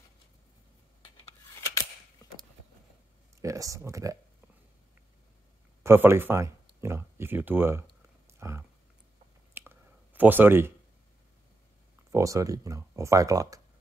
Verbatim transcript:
Yes, look at that. Perfectly fine. You know, if you do a uh, four thirty, four thirty, you know, or five o'clock,